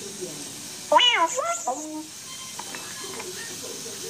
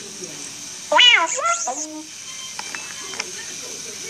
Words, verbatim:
Wow.